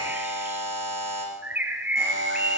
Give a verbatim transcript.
(no speech)